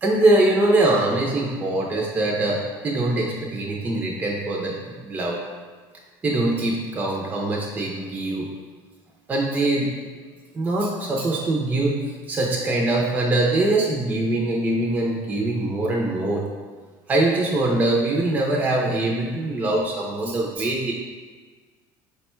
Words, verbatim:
And the, you know the amazing part is that uh, they don't expect anything return for that love. They don't keep count how much they give, and they not supposed to give such kind of, and uh, they just giving and giving and giving more and more. I just wonder we will never have able to love someone the way they